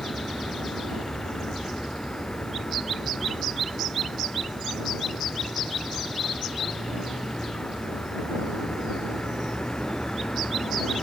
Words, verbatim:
(no speech)